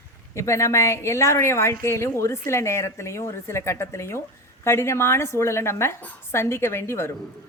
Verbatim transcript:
இப்போ நம்ம எல்லாருடைய வாழ்க்கையிலையும் ஒரு சில நேரத்துலையும் ஒரு சில கட்டத்துலையும் கடினமான சூழலை நம்ம சந்திக்க வேண்டி வரும்.